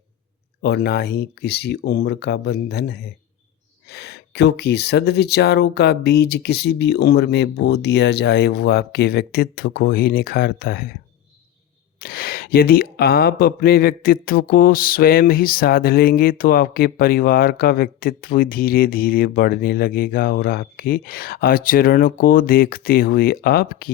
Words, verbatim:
और ना ही किसी उम्र का बंधन है, क्योंकि सद्विचारों का बीज किसी भी उम्र में बो दिया जाए वो आपके व्यक्तित्व को ही निखारता है। यदि आप अपने व्यक्तित्व को स्वयं ही साध लेंगे तो आपके परिवार का व्यक्तित्व धीरे धीरे बढ़ने लगेगा और आपके आचरण को देखते हुए आपकी